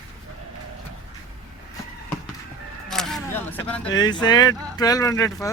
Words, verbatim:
এই set twelve hundred